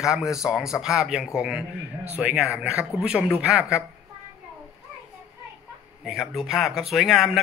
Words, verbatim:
ค้ามือสองสภาพยังคงสวยงามนะครับคุณผู้ชมดูภาพครับนี่ครับดูภาพครับสวยงามนะ